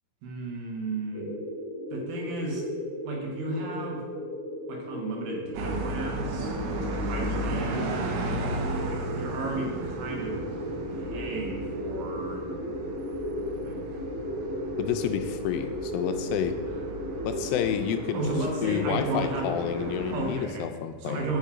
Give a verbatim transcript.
Hmm. The thing is, like, if you have, like, unlimited data plans, I can like, you're already kind of paying for, like But this would be free. So let's say let's say you could Oh, so let's just say do I don't Wi-Fi have calling and you don't even oh, need a okay. cell phone So I plan. don't